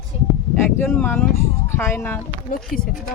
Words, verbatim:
একজন মানুষ খায় না, লক্ষ্মী ছেলে।